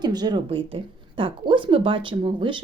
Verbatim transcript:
потім вже робити. Так, ось ми бачимо вишивку.